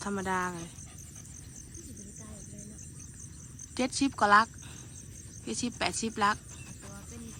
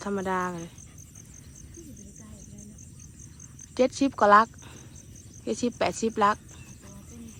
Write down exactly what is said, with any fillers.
ธรรมดาเลยเจ็ดสิบก็รักเจ็ดสิบแปดสิบรัก